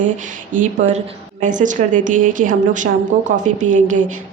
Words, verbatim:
ई पर मैसेज कर देती है कि हम लोग शाम को कॉफ़ी पियेंगे।